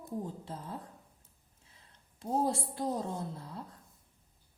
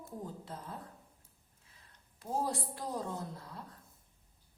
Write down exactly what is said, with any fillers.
кутах, по сторонах